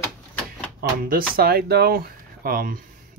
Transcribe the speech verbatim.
On this side though, um,